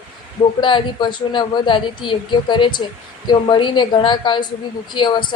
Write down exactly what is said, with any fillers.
બોકડા આદિ પશુઓના વધ આદિથી યજ્ઞ કરે છે. તેઓ મરીને ઘણા કાળ સુધી દુઃખી અવસ્થામાં